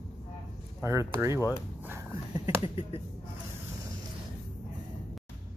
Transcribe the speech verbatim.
I heard three, what?